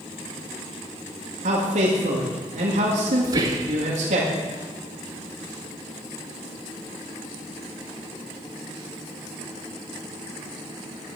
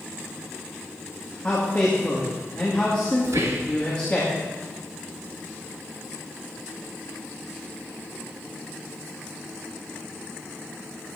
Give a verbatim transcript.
How faithfully and how simply you have said.